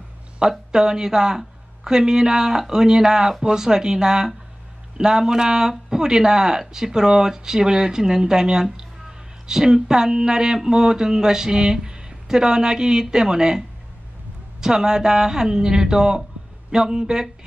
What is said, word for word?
어떤 이가 금이나 은이나 보석이나 나무나 풀이나 집으로 집을 짓는다면 심판날의 모든 것이 드러나기 때문에 저마다 한 일도 명백해